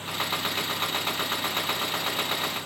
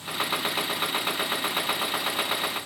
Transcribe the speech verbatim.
(no speech)